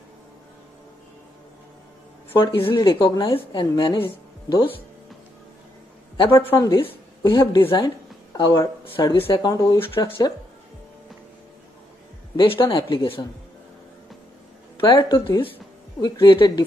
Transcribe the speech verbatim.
for easily recognize and manage those. Apart from this, we have designed our service account view structure based on application. Prior to this, we created